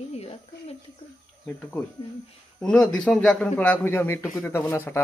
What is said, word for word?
मिट्टुकुज उन्ना दिसम जाकरन पड़ा को मिट्टुकुज तबना सटा